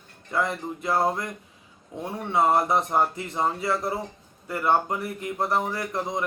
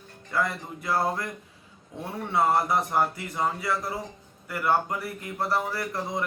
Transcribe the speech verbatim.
ਚਾਹੇ ਦੂਜਾ ਹੋਵੇ ਉਹਨੂੰ ਨਾਲ ਦਾ ਸਾਥੀ ਸਮਝਿਆ ਕਰੋ। ਤੇ ਰੱਬ ਨੇ ਕੀ ਪਤਾ ਉਹਦੇ ਕਦੋਂ